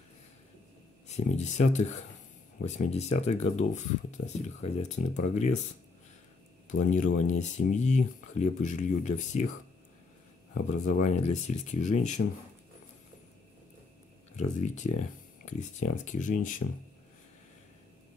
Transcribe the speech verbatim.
семидесятых, восьмидесятых годов. Это сельскохозяйственный прогресс, планирование семьи, хлеб и жилье для всех, образование для сельских женщин, развитие крестьянских женщин,